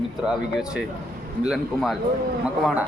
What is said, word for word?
મિત્રો આવી ગયો છે મિલન કુમાર મકવાણા.